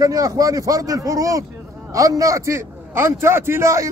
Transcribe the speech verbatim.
يا اخواني فرض الفروض ان ناتي ان تاتي لا